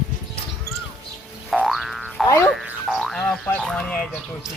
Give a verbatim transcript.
આવ્યું? હા પાણી આવી જતો છે.